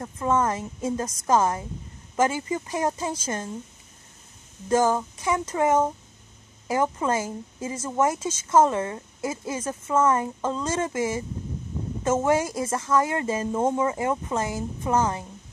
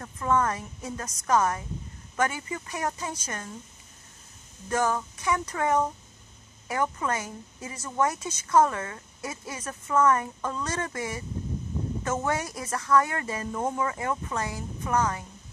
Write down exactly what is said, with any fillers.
flying in the sky. But if you pay attention, the chemtrail airplane, it is a whitish color. It is flying a little bit. The weight is higher than normal airplane flying.